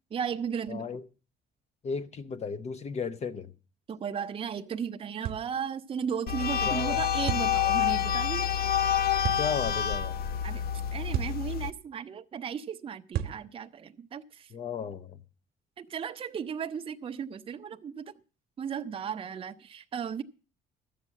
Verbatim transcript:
या एक भी गलत है हाँ, बताओ। एक ठीक बताइए, दूसरी गैड सेड है। तो कोई बात नहीं ना, एक तो ठीक बताइए ना, बस तूने दो सुनी बोल तो क्या तूने बता बात है, एक बताओ, मैंने एक बता दी। क्या बात है, क्या बात है। अरे अरे मैं हुई ना स्मार्ट, मैं पैदाइश ही स्मार्ट थी यार, क्या करें मतलब। वाह वाह वाह। चलो अच्छा ठीक है, मैं तुमसे एक क्वेश्चन पूछती हूँ, मतलब मतलब मजेदार है लाइक।